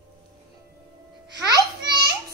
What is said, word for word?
Hi friends,